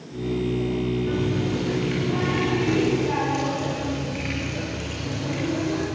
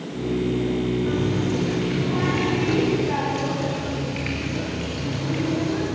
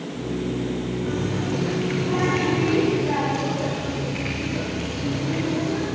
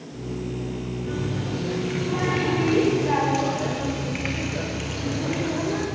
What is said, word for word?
(no speech)